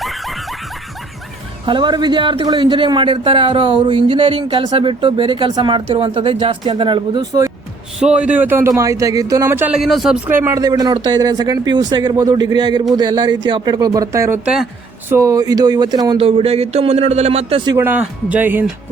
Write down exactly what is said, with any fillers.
ಹಲವಾರು ವಿದ್ಯಾರ್ಥಿಗಳು ಇಂಜಿನಿಯರಿಂಗ್ ಮಾಡಿರ್ತಾರೆ, ಅವರು ಅವರು ಇಂಜಿನಿಯರಿಂಗ್ ಕೆಲಸ ಬಿಟ್ಟು ಬೇರೆ ಕೆಲಸ ಮಾಡ್ತಿರುವಂಥದ್ದೇ ಜಾಸ್ತಿ ಅಂತ ಹೇಳ್ಬೋದು. ಸೊ ಸೊ ಇದು ಇವತ್ತು ಒಂದು ಮಾಹಿತಿ ಆಗಿತ್ತು. ನಮ್ಮ ಚಾನಲ್ಗೆ ಇನ್ನೂ ಸಬ್ಸ್ಕ್ರೈಬ್ ಮಾಡದೆ ವಿಡಿಯೋ ನೋಡ್ತಾ ಇದ್ರೆ ಸೆಕೆಂಡ್ ಪಿ ಯು ಸಿ ಆಗಿರ್ಬೋದು, ಡಿಗ್ರಿ ಆಗಿರ್ಬೋದು, ಎಲ್ಲ ರೀತಿಯ ಅಪ್ಡೇಟ್ಗಳು ಬರ್ತಾ ಇರುತ್ತೆ. ಸೊ ಇದು ಇವತ್ತಿನ ಒಂದು ವಿಡಿಯೋ ಆಗಿತ್ತು. ಮುಂದಿನ ವಿಡಿಯೋದಲ್ಲಿ ಮತ್ತೆ ಸಿಗೋಣ. ಜೈ ಹಿಂದ್.